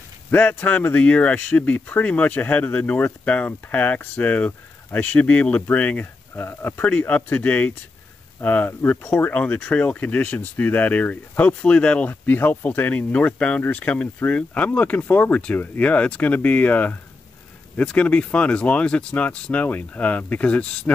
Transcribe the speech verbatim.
That time of the year I should be pretty much ahead of the northbound pack, so I should be able to bring uh, a pretty up-to-date uh, report on the trail conditions through that area. Hopefully that'll be helpful to any northbounders coming through. I'm looking forward to it. Yeah, it's going to be uh, it's going to be fun as long as it's not snowing, uh, because it's snowing